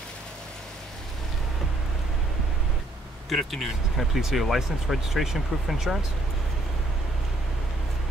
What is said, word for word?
Good afternoon. Can I please see your license, registration, proof of insurance?